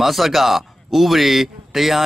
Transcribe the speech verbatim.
まさか、ウブリ、テヤ